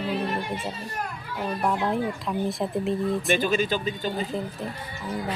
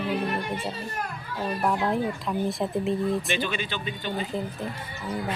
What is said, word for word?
হোলি লেগে যাবে। ওর বাবাই ওর ঠাম্মির সাথে বেরিয়েছে খেলতে। আমি